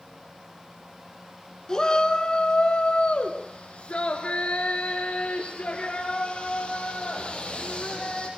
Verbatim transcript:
Woo! Selfish! Check it out!